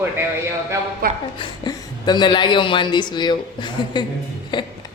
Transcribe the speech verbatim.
તમને લાગે હું માન દઈશું એવું?